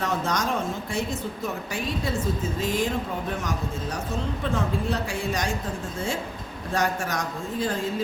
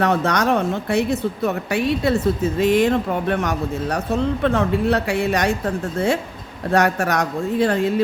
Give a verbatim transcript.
ನಾವು ದಾರವನ್ನು ಕೈಗೆ ಸುತ್ತುವಾಗ ಟೈಟಲ್ಲಿ ಸುತ್ತಿದರೆ ಏನು ಪ್ರಾಬ್ಲಮ್ ಆಗೋದಿಲ್ಲ. ಸ್ವಲ್ಪ ನಾವು ಡಿಲ್ಲ ಕೈಯಲ್ಲಿ ಆಯ್ತಂತದ್ದೇ ಅದು ಆ ಥರ ಆಗೋದು. ಈಗ ನಾನು ಎಲ್ಲಿ